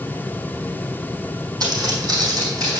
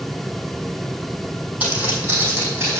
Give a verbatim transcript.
(no speech)